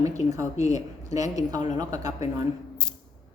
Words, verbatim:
ไม่กินเขาพี่แล้งกินเขาแล้วเราก็กลับไปนอน